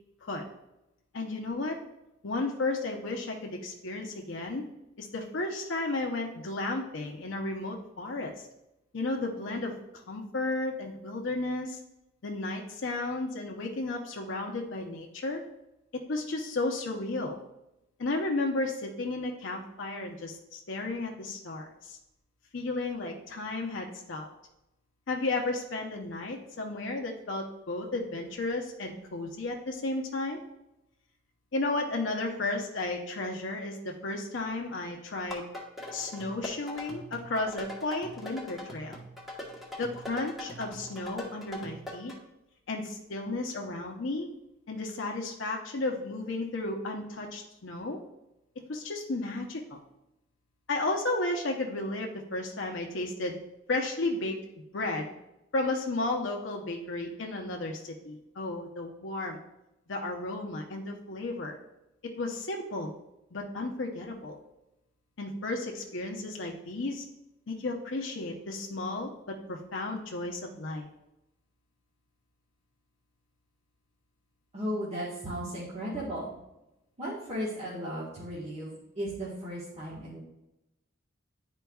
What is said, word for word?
put. And you know what? One first I wish I could experience again is the first time I went glamping in a remote forest. You know, the blend of comfort and wilderness, the night sounds, and waking up surrounded by nature. It was just so surreal. And I remember sitting in a campfire and just staring at the stars, feeling like time had stopped. Have you ever spent a night somewhere that felt both adventurous and cozy at the same time? You know what? Another first I treasure is the first time I tried snowshoeing across a quiet winter trail. The crunch of snow under my feet and stillness around me and the satisfaction of moving through untouched snow, it was just magical. I also wish I could relive the first time I tasted freshly baked bread from a small local bakery in another city. Oh, the warmth, the aroma, and the flavor. It was simple but unforgettable. And first experiences like these make you appreciate the small but profound joys of life. Oh, that sounds incredible. One first I'd love to relive is the first time I